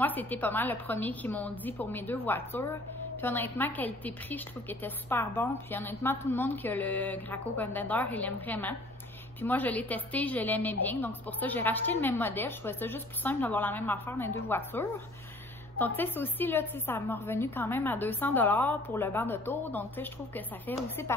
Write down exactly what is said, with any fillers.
Moi, c'était pas mal le premier qu'ils m'ont dit pour mes deux voitures. Puis honnêtement, qualité-prix, je trouve qu'il était super bon. Puis honnêtement, tout le monde qui a le Graco Contender, il l'aime vraiment. Puis moi, je l'ai testé, je l'aimais bien. Donc c'est pour ça que j'ai racheté le même modèle. Je trouvais ça juste plus simple d'avoir la même affaire dans les deux voitures. Donc tu sais, c'est aussi, là, tu sais, ça m'a revenu quand même à deux cents dollars pour le banc d'auto. Donc tu sais, je trouve que ça fait aussi partie